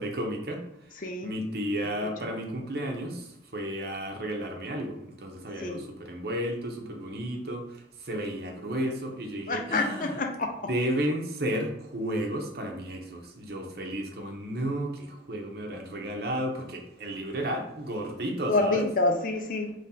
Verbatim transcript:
de cómica, Sí, mi tía para mi escucho. cumpleaños fue a regalarme algo. Entonces había algo Sí. súper envuelto, súper bonito, se veía grueso y yo dije, "Ah, deben ser juegos para mi Xbox". Yo feliz como, no, ¿qué juego me habrán regalado? Porque el libro era gordito, ¿sabes? Gordito, sí, sí.